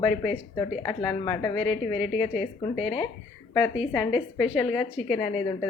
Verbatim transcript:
కొబ్బరి పేస్ట్ తోటి అట్లా అనమాట. వెరైటీ వెరైటీగా చేసుకుంటేనే ప్రతి సండే స్పెషల్గా చికెన్ అనేది ఉంటుంది.